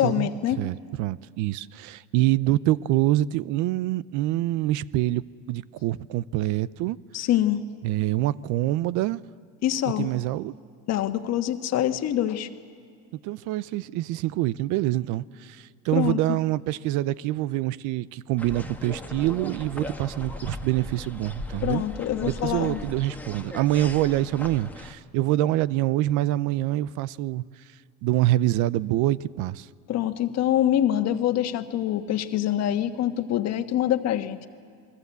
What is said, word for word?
Somente, né? Certo, pronto, isso. E do teu closet, um, um espelho de corpo completo. Sim. É, uma cômoda. E só. E tem mais algo? Não, do closet só esses dois. Então só esses, esses cinco itens, beleza, então. Então Pronto. Eu vou dar uma pesquisada aqui, vou ver uns que, que combinam com o teu estilo e vou te passando um custo-benefício bom. Tá? Pronto, eu vou Depois falar. Depois eu, eu respondo. Amanhã eu vou olhar isso amanhã. Eu vou dar uma olhadinha hoje, mas amanhã eu faço, dou uma revisada boa e te passo. Pronto, então me manda. Eu vou deixar tu pesquisando aí, quando tu puder, aí tu manda pra gente.